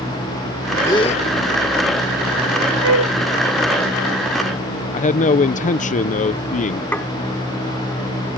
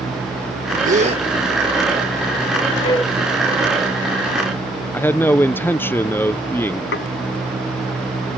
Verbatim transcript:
I had no intention of being